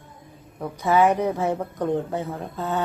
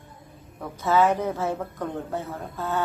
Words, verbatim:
ตกท้ายด้วยใบมะกรูดใบโหระพา